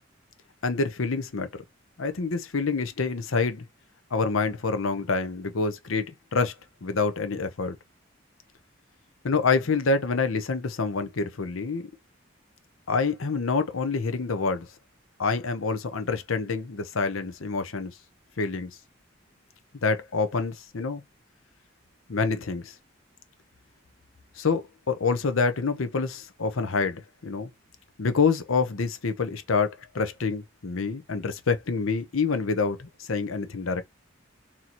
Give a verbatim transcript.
and their feelings matter. I think this feeling stay inside our mind for a long time because create trust without any effort. You know, I feel that when I listen to someone carefully, I am not only hearing the words, I am also understanding the silence, emotions, feelings that opens, you know, many things. So or also that you know people often hide, you know, because of these people start trusting me and respecting me even without saying anything direct.